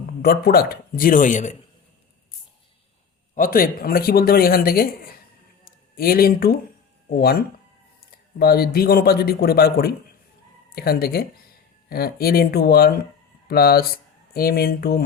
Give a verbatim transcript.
Dot product zero হয়ে যাবে। অতএব আমরা কি বলতে পারি এখান থেকে এল ইন্টু ওয়ান বা দিক অনুপাত যদি করে বার করি এখান থেকে L into one plus M into